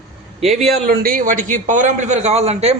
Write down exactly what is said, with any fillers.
AVR నుండి వాటికి power amplifier కావాలంటే